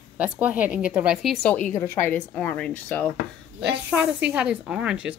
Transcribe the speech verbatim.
let's go ahead and get the rest. He's so eager to try this orange. So yes. let's try to see how this orange is